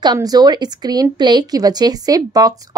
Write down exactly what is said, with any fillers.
कमजोर screen play की वजह से बॉक्स